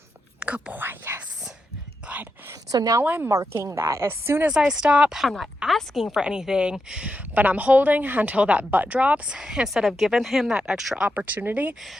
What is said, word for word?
Good boy, yes. Good. So now I'm marking that. As soon as I stop, I'm not asking for anything, but I'm holding until that butt drops instead of giving him that extra opportunity